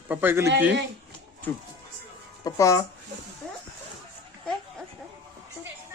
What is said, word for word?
Papa igaliki. Chup. Papa.